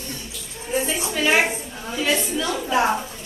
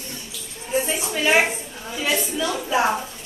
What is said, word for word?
Desenho melhor que esse não dá.